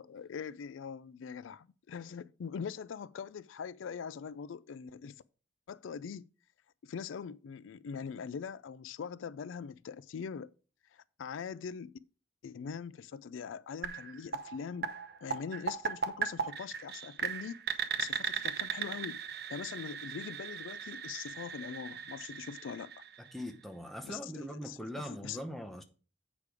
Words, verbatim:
ايه في يا يا جدع. المشهد ده فكرني في حاجه كده، ايه عايز اقول لك برضه ان الفتره دي في ناس قوي م- م- يعني مقلله او مش واخده بالها من تاثير عادل امام في الفتره دي. عادل امام كان ليه افلام، يعني من الناس كده مش ممكن مثلا ما تحطهاش كاحسن افلام ليه، بس الفتره دي كانت افلام حلوه قوي. يعني مثلا اللي بيجي في بالي دلوقتي السفاره في العماره، ما اعرفش انت شفته ولا لا. اكيد طبعا افلام بس عادل امام كلها السفاره معظمها